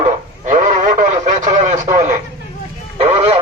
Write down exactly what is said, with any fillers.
ఎవరు ఓటు వాళ్ళు స్వేచ్ఛగా వేసుకోవాలి. ఎవరు